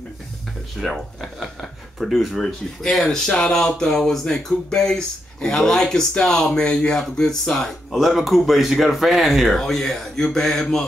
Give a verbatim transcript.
Chanel. Produced very cheaply. And a shout out to, what's his name, Coupe Bass. And I like your style, man. You have a good sight. eleven Coupe Bass, you got a fan here. Oh, yeah. You're a bad mother.